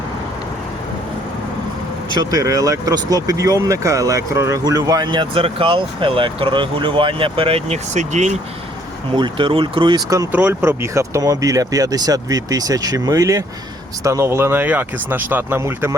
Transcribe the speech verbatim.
Чотири електросклопідйомника, електрорегулювання дзеркал, електрорегулювання передніх сидінь, мультируль, круїз-контроль, пробіг автомобіля п'ятдесят дві тисячі милі, встановлена якісна штатна мультимедіа.